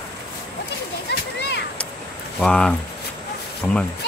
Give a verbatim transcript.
어떻게 내가 쓸래야? 와, 정말